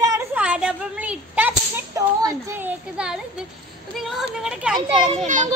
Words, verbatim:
സാധനം നമ്മൾ ഇട്ടാൽ തന്നെ ടോ വെച്ച് കേൾക്കുന്നതാണ് ഇത്. നിങ്ങൾ ഒന്നും കൂടെ കാണിച്ചു